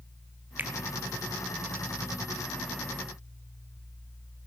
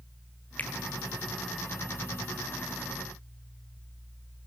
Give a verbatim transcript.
(no speech)